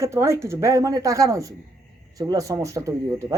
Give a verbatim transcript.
ক্ষেত্রে অনেক কিছু ব্যয় মানে টাকা নয় শুধু, সেগুলোর সমস্যা তৈরি হতে পারে।